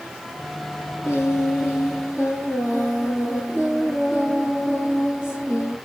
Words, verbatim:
Be the Lord who loves you.